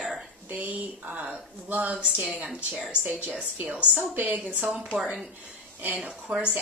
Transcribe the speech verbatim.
They uh, love standing on the chairs. They just feel so big and so important. And of course,